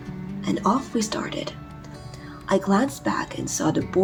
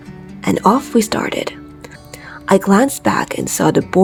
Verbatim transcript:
And off we started. I glanced back and saw the board